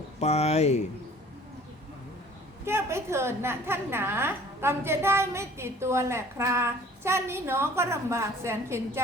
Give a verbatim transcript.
ไปแก้ไปเถิดนะท่านหนากรรมจะได้ไม่ติดตัวแหละคราชาตินี้น้องก็ลำบากแสนเข็ญใจ